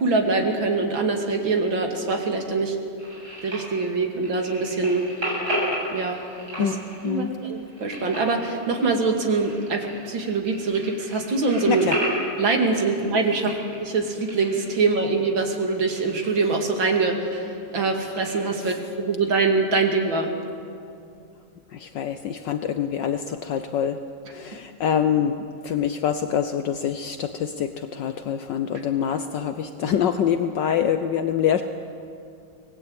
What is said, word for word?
cooler bleiben können und anders reagieren oder das war vielleicht dann nicht der richtige Weg und da so ein bisschen, ja, das mhm. voll spannend. Aber nochmal so zum einfach Psychologie zurück, hast du so ein, so ein Leiden, so ein leidenschaftliches Lieblingsthema, irgendwie was, wo du dich im Studium auch so reingefressen hast, weil so dein, dein Ding war? Ich weiß nicht, ich fand irgendwie alles total toll. Ähm, für mich war es sogar so, dass ich Statistik total toll fand und im Master habe ich dann auch nebenbei irgendwie an einem Lehrstuhl